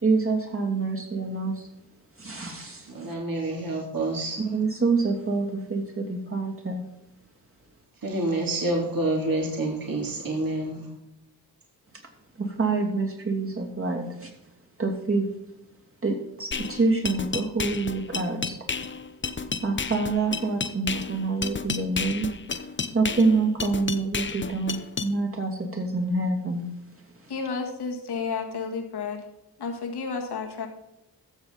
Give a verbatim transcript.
Jesus, have mercy on us. That may we help us. May the souls of all the faithful departed, through the mercy of God, rest in peace. Amen. The five mysteries of light. The fifth, the institution of the Holy Eucharist. Our Father who art in heaven, hallowed be thy name. Your kingdom come, your will be done, on earth as it is in heaven. Give us this day our daily bread, and forgive us our trespasses,